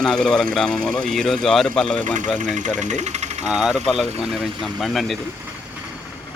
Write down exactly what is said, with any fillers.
నాగులవరం గ్రామంలో ఈరోజు ఆరు పళ్ళ విమానం నిర్వహించారండి. ఆ ఆరు పళ్ళ విమానం నిర్వహించిన బండి అండి ఇది.